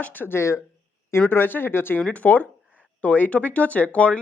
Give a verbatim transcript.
First যে unit রয়েছে সেটি হচ্ছে ইউনিট ফোর। তো এই টপিকটি হচ্ছে